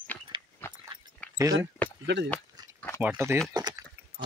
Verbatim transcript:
हे वाटत हे